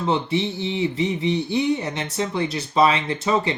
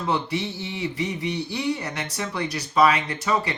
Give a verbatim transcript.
symbol D E V V E and then simply just buying the token.